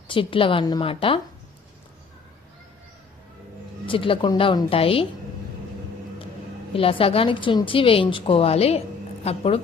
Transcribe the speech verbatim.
చిట్లవి అన్నమాట, చిట్లకుండా ఉంటాయి. ఇలా సగానికి చుంచి వేయించుకోవాలి. అప్పుడు